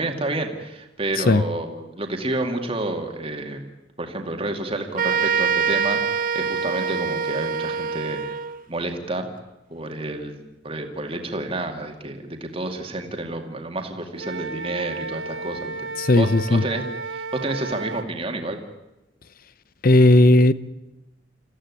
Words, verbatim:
está bien, Sí, pero lo que sí veo mucho, eh, por ejemplo, en redes sociales con respecto a este tema, es justamente como que hay mucha gente molesta por el, por el, por el hecho de nada, de que, de que todo se centre en lo, en lo más superficial del dinero y todas estas cosas, ¿viste? sí, sí, ¿Vos, vos sí. tenés, vos tenés esa misma opinión igual? Eh,